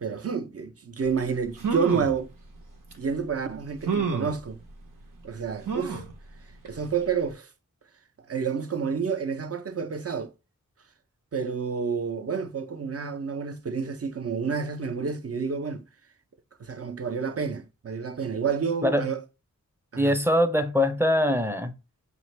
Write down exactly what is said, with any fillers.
Pero hmm, yo imagino, hmm. yo nuevo, yendo para con gente que hmm. conozco. O sea, hmm. uf, eso fue, pero, digamos, como niño, en esa parte fue pesado. Pero, bueno, fue como una, una buena experiencia, así como una de esas memorias que yo digo, bueno, o sea, como que valió la pena, valió la pena. Igual yo... Pero, yo y eso después te,